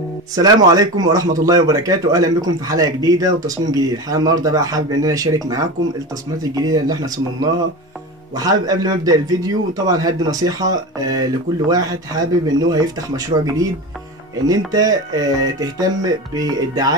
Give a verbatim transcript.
السلام عليكم ورحمة الله وبركاته. اهلا بكم في حلقة جديدة وتصميم جديد. الحقيقة النهاردة بقى حابب ان انا اشارك معاكم التصميمات الجديدة اللي احنا صممناها، وحابب قبل ما ابدأ الفيديو طبعا هدي نصيحة آه لكل واحد حابب ان هو يفتح مشروع جديد، ان انت آه تهتم بالدعاية